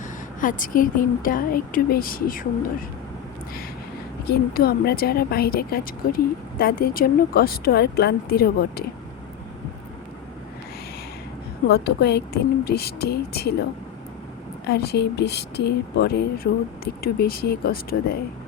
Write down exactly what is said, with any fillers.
আজকের দিনটা একটু বেশি সুন্দর, কিন্তু আমরা যারা বাইরে কাজ করি তাদের জন্য কষ্ট আর ক্লান্তিরও বটে। গত কয়েকদিন বৃষ্টি ছিল, আর সেই বৃষ্টির পরে রোদ একটু বেশি কষ্ট দেয়।